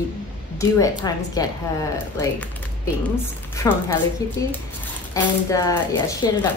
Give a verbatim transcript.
do at times get her like things from Hello Kitty, and uh, yeah, she ended up